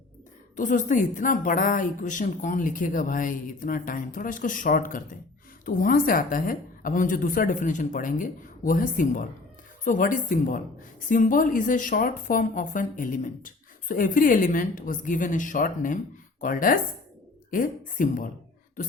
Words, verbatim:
तो सोचते हैं इतना बड़ा इक्वेशन कौन लिखेगा भाई, इतना टाइम, थोड़ा इसको शॉर्ट करते हैं। तो वहां से आता है, अब हम जो दूसरा डेफिनेशन पढ़ेंगे वो है symbol. So what is symbol? Symbol is a short form of an element. So every element was given A short name called as a symbol. तो